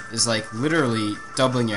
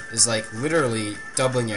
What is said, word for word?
is like literally doubling your